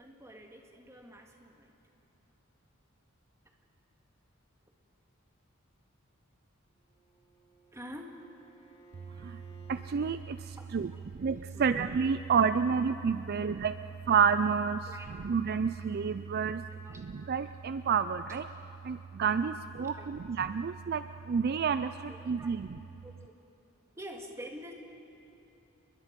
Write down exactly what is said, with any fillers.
turn politics into a mass movement. Huh? Actually, it's true. Like, suddenly, ordinary people like farmers, students, laborers felt empowered, right? And Gandhi spoke in language like they understood easily. Yes, then the